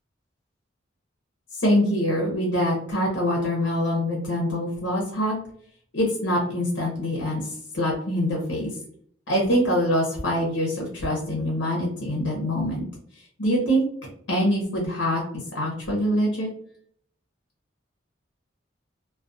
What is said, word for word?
Same here with the Kata watermelon with dental floss hack. It snapped instantly and slapped me in the face. I think I lost five years of trust in humanity in that moment. Do you think any food hack is actually legit?